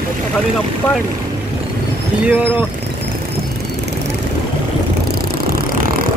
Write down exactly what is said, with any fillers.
Kanina pan euro